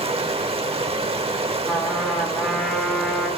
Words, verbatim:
(no speech)